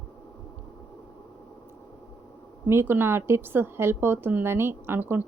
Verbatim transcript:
మీకు నా tips help అవుతుందని అనుకుంటున్నాను.